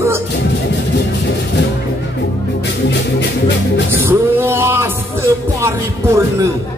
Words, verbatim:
Swasta paripurna.